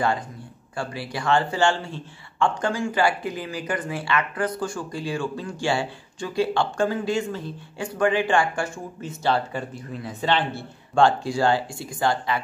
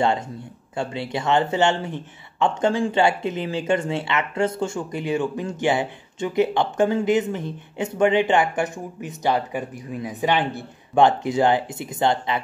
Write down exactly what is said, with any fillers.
जा रही हैं खबरें कि हाल फिलहाल में ही अपकमिंग ट्रैक के लिए मेकर्स ने एक्ट्रेस को शो के लिए रोपिंग किया है, जो कि अपकमिंग डेज में ही इस बड़े ट्रैक का शूट भी स्टार्ट करती हुई नजर आएंगी। बात की जाए इसी के साथ